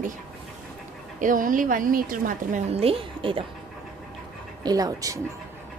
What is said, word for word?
ఇది only one metre మాత్రమే ఉంది. ఇదో ఇలా వచ్చింది.